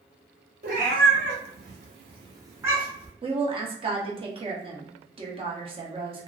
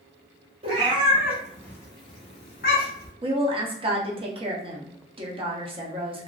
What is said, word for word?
We will ask God to take care of them, dear daughter, said Rose.